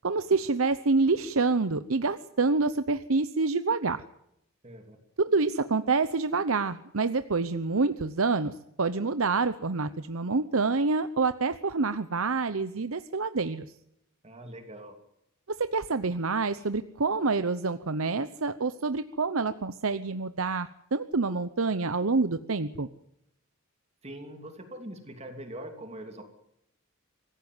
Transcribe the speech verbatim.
como se estivessem lixando e gastando as superfícies devagar. Tudo isso acontece devagar, mas depois de muitos anos, pode mudar o formato de uma montanha ou até formar vales e desfiladeiros. Ah, legal. Você quer saber mais sobre como a erosão começa ou sobre como ela consegue mudar tanto uma montanha ao longo do tempo? Sim, você pode me explicar melhor como a erosão?